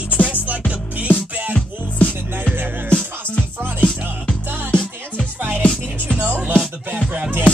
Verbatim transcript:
Dressed like the big bad wolf in a night yeah. that will costume Friday, duh. Duh, Dancers Friday, didn't you know? Love the background dance.